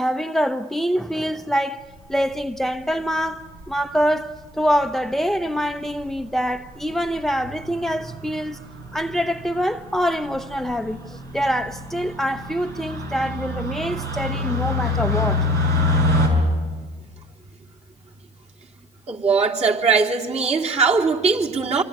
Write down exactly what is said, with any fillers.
Having a routine feels like placing gentle mark- markers throughout the day, reminding me that even if everything else feels unpredictable or emotional heavy, there are still a few things that will remain steady no matter what. What surprises me is how routines do not